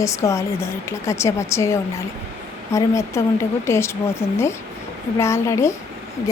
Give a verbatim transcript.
వేసుకోవాలి. ఇదో ఇట్లా కచ్చే పచ్చగా ఉండాలి, మరి మెత్తగా ఉంటే కూడా టేస్ట్ పోతుంది. ఇప్పుడు ఆల్రెడీ